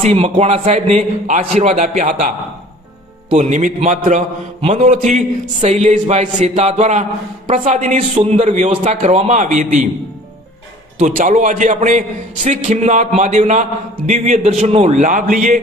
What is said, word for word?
મકવાણા સાહેબને આશીર્વાદ આપ્યા હતા. તો નિમિત્ત માત્ર મનોરથી શૈલેષભાઈ શેતા દ્વારા પ્રસાદીની સુંદર વ્યવસ્થા કરવામાં આવી હતી. તો ચાલો આજે આપણે શ્રી ખીમનાથ મહાદેવના દિવ્ય દર્શનનો લાભ લઈએ.